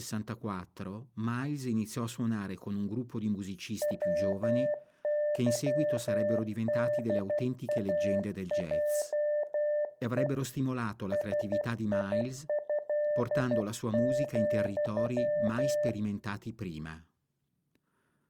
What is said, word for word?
sessantaquattro Miles iniziò a suonare con un gruppo di musicisti più giovani che in seguito sarebbero diventati delle autentiche leggende del jazz e avrebbero stimolato la creatività di Miles portando la sua musica in territori mai sperimentati prima.